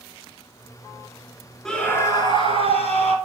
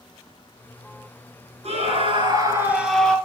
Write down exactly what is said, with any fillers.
(no speech)